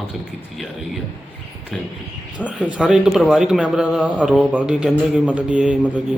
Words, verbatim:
हासिल की जा रही है। Thank you. ਸਾਰੇ ਇੱਕ ਪਰਿਵਾਰਿਕ ਮੈਂਬਰਾਂ ਦਾ ਆਰੋਪ ਆ ਕਿ ਕਹਿੰਦੇ ਕਿ ਮਤਲਬ ਕਿ ਇਹ ਮਤਲਬ ਕਿ